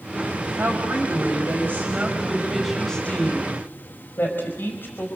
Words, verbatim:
How bravely they snubbed the fishy steed, that to each